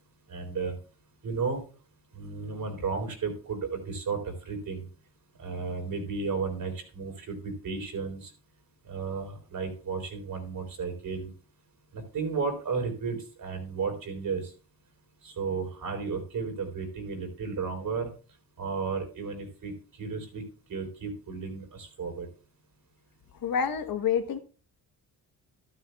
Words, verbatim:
and uh, you know mm, one wrong step could uh, distort everything. Uh, maybe our next move should be patience, uh, like watching one motorcycle. Nothing what uh, repeats and what changes. So, are you okay with the waiting a little longer, or even if we curiously ke- keep pulling us forward? Well, waiting